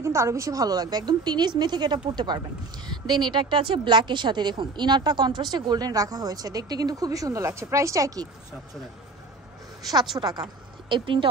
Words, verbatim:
কিন্তু আরো বেশি ভালো লাগবে, একদম টিনেজ মেয়ে থেকে এটা পড়তে পারবেন। দেন এটা একটা আছে ব্ল্যাকের সাথে, দেখুন ইনারটা কন্ট্রাস্টে গোল্ডেন রাখা হয়েছে, দেখতে কিন্তু খুবই সুন্দর লাগছে। প্রাইসটা কি? সাতশো টাকা। এই প্রিন্টটা